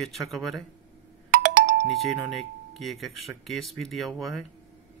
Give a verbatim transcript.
अच्छा कवर है। नीचे इन्होंने एक एक्स्ट्रा केस भी दिया हुआ है।